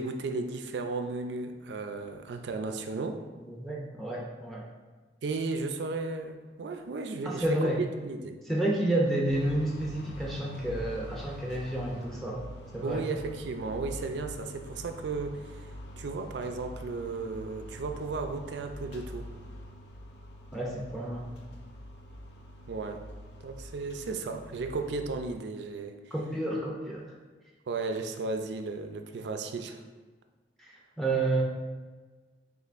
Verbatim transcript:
goûter les différents menus euh, internationaux. Ouais, ouais, ouais. Et je serais... Ouais, ouais, je Ah, vais, je c'est vais copier vrai. ton idée. C'est vrai qu'il y a des, des menus spécifiques à chaque, euh, à chaque région et tout ça. C'est Oui, vrai. effectivement, oui, c'est bien ça. C'est pour ça que, tu vois, par exemple, euh, tu vas pouvoir goûter un peu de tout. Ouais, c'est pas mal. Ouais. Donc c'est c'est ça. J'ai copié ton idée. J'ai... Copieur, copieur. Ouais, j'ai choisi le, le plus facile. Euh,